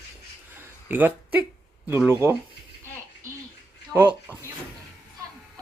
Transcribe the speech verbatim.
이거 띡 누르고 어